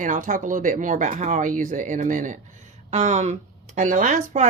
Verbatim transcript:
and I'll talk a little bit more about how I use it in a minute. Um, and the last product